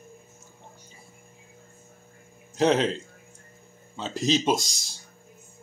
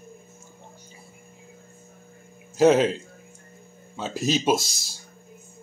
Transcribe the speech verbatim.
Hey, my peoples.